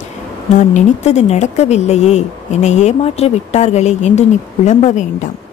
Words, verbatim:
நான் நினைத்தது நடக்கவில்லையே, என்னை ஏமாற்றி விட்டார்களே என்று நீ புலம்ப வேண்டாம்.